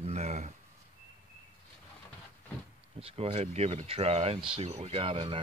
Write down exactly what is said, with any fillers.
And, uh, let's go ahead and give it a try and see what we got in there.